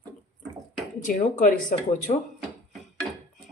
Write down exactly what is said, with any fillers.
ઝીણું કરી શકો છો.